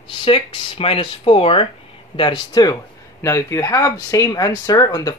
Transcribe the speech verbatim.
six minus four, that is two. Now if you have same answer on the